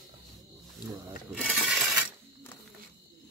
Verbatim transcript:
Right.